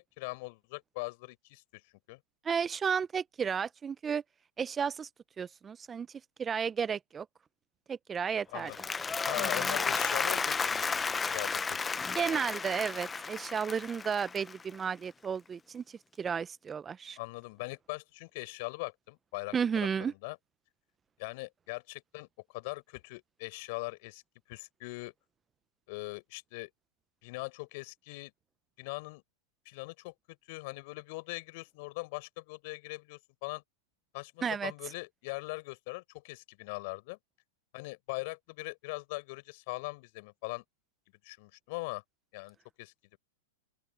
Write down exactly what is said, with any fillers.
kira mı olacak? Bazıları iki istiyor çünkü. E, şu an tek kira çünkü eşyasız tutuyorsunuz. Hani çift kiraya gerek yok. Tek kira yeterli. Anladım. Ha, onlar eşyaları taşımıyorsunuz herhalde tek. Genelde evet eşyaların da belli bir maliyeti olduğu için çift kira istiyorlar. Anladım. Ben ilk başta çünkü eşyalı baktım Hı Bayraklı hı. taraflarında. Yani gerçekten o kadar kötü eşyalar, eski püskü, e, işte bina çok eski, binanın planı çok kötü. Hani böyle bir odaya giriyorsun, oradan başka bir odaya girebiliyorsun falan. Saçma sapan Evet. böyle yerler gösterir. Çok eski binalardı. Hani Bayraklı bir, biraz daha görece sağlam bir zemin falan gibi düşünmüştüm ama yani çok eskiydi.